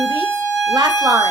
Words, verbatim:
Last line.